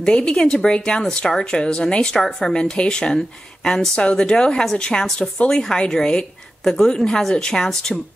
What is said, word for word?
they begin to break down the starches and they start fermentation. And so the dough has a chance to fully hydrate. The gluten has a chance to